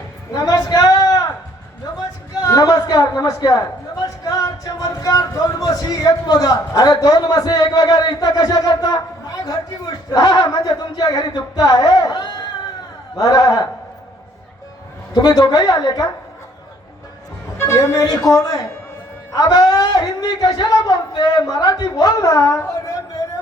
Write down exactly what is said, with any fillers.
नमस्कार नमस्कार नमस्कार नमस्कार नमस्कार चमत्कार दोन म्हशी एक वगार. अरे दोन म्हशी एक वगार इथं कशा करता? माझ्या घरची गोष्ट. हा म्हणजे तुमच्या घरी दुखता आहे. बरं तुम्ही दोघंही आले का? ये मेरी कोण आहे? अबे हिंदी कशाला बोलते, मराठी बोल ना.